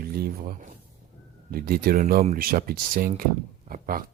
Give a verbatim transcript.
livre de Deutéronome, le chapitre cinq, à partir